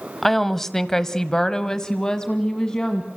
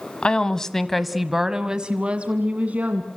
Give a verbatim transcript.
I almost think I see Bardo as he was when he was young.